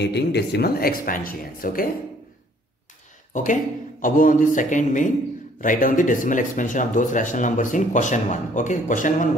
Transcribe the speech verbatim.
Alternating decimal expansions. Okay. Okay. Above on the second main, write down the decimal expansion of those rational numbers in question one. Okay. Question one.